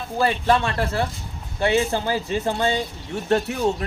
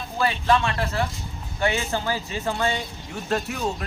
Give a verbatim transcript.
કુવા એટલા માટે છે કે એ સમય જે સમયે યુદ્ધ થયું